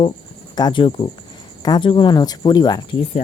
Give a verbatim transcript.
কাজুকু কাজুকু মানে হচ্ছে পরিবার, ঠিক আছে।